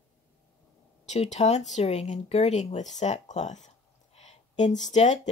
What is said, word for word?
to tonsuring and girding with sackcloth. Instead,